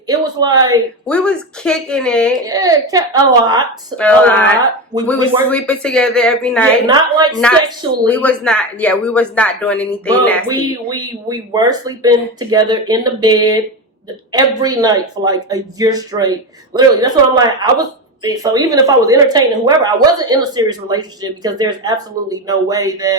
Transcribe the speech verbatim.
It was like we was kicking it. Yeah, a lot, a, a lot. lot. We, we, we was sleeping together every night. Yeah, not like not, sexually. We was not. Yeah, we was not doing anything but nasty. We we we were sleeping together in the bed every night for like a year straight. Literally, that's what I'm like. I was so even if I was entertaining whoever, I wasn't in a serious relationship because there's absolutely no way that.